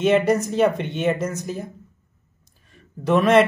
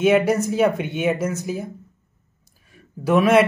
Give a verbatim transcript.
ये एडेंस लिया फिर ये एडेंस लिया, दोनों